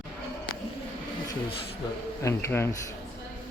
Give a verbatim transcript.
This is the entrance